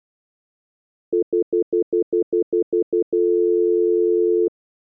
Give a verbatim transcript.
(no speech)